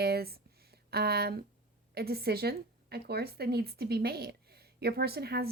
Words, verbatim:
is um, a decision, of course, that needs to be made. Your person has